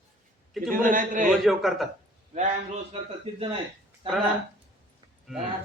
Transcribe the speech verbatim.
किती मुलं रोज योग करतात व्यायाम रोज करतात किती जण आहेत